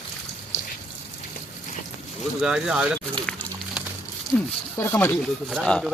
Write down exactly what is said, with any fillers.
സുഖമായിട്ട് രാവിലെ